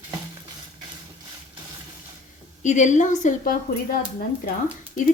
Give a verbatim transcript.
ಇದೆಲ್ಲ ಸ್ವಲ್ಪ ಹುರಿದಾದ ನಂತರ ಇದಕ್ಕೆ